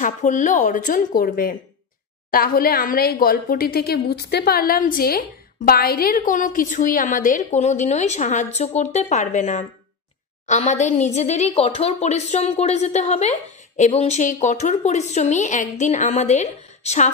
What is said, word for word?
সাফল্য অর্জন করবে। তাহলে আমরা এই গল্পটি থেকে বুঝতে পারলাম যে বাইরের কোনো কিছুই আমাদের কোনোদিনই সাহায্য করতে পারবে না। আমাদের নিজেদেরই কঠোর পরিশ্রম করে যেতে হবে এবং সেই কঠোর পরিশ্রমই একদিন আমাদের